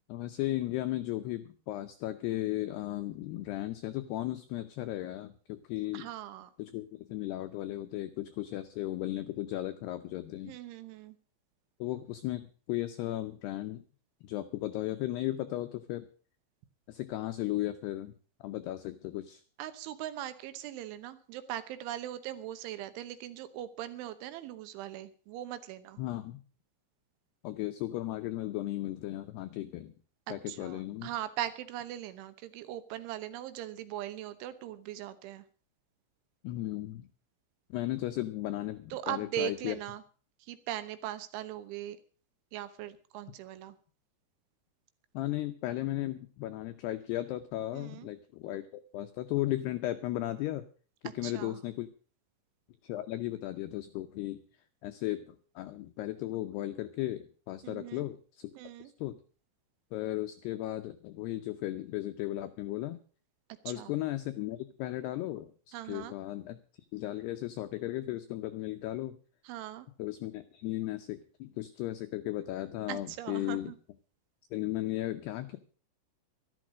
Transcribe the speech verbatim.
वैसे इंडिया में जो भी पास्ता के ब्रांड्स हैं तो कौन उसमें अच्छा रहेगा, क्योंकि हाँ। कुछ कुछ ऐसे मिलावट वाले होते हैं, कुछ कुछ ऐसे उबलने पे कुछ ज़्यादा खराब हो जाते हैं। हम्म हम्म हम्म। तो वो उसमें कोई ऐसा ब्रांड जो आपको पता हो, या फिर नहीं भी पता हो तो फिर ऐसे कहाँ से लूँ, या फिर आप बता सकते हो कुछ। आप सुपर मार्केट से ले लेना, जो पैकेट वाले होते हैं वो सही रहते हैं, लेकिन जो ओपन में होते हैं ना लूज वाले, वो मत लेना। हाँ, ओके, सुपर मार्केट में दोनों ही मिलते हैं यार, हाँ ठीक है। पैकेट अच्छा। वाले ही ना। हाँ पैकेट वाले लेना, क्योंकि ओपन वाले ना वो जल्दी बॉयल नहीं होते और टूट भी जाते हैं। हम्म, मैंने तो ऐसे बनाने तो आप पहले ट्राई देख किया। लेना कि पैने पास्ता लोगे या फिर कौन से वाला। हाँ नहीं, पहले मैंने बनाने ट्राई किया था था हम्म। लाइक वाइट पास्ता, तो वो डिफरेंट टाइप में बना दिया, क्योंकि मेरे अच्छा। दोस्त ने कुछ कुछ अलग ही बता दिया था उसको कि ऐसे आ, पहले तो वो बॉईल करके पास्ता रख लो, हम्म सूखा हम्म। उसको, फिर उसके बाद वही जो वेजिटेबल आपने बोला, और अच्छा। उसको ना ऐसे मिल्क पहले डालो, हाँ उसके हाँ बाद चीज डाल के ऐसे सॉटे करके फिर उसके बाद मिल्क डालो, हाँ। फिर उसमें अनियन ऐसे कुछ तो ऐसे करके बताया था अच्छा। कि सिनेमन, ये क्या क्या